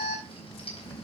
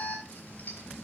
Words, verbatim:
(no speech)